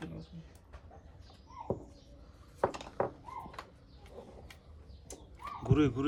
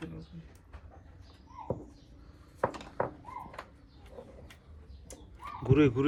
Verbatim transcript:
ঘুরে ঘুরে